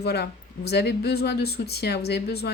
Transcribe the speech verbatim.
Voilà, vous avez besoin de soutien, vous avez besoin